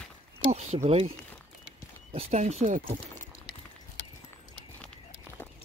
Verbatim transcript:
possibly a stone circle.